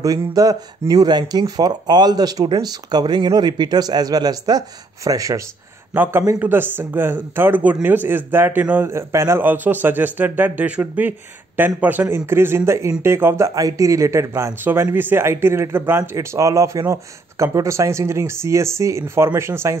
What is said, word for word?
doing the new ranking for all the students, covering, you know, repeaters as well as the freshers. Now coming to the uh, third good news is that, you know, panel also suggested that there should be ten percent increase in the intake of the I T related branch. So when we say I T related branch, it's all of, you know, computer science engineering C S C, information science